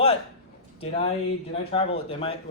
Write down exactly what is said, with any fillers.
But did I did I travel? Am I?